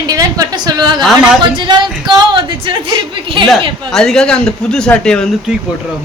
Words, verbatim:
அதுக்காக அந்த புது சட்டையை வந்து தூக்கி போட்டுருவோம்.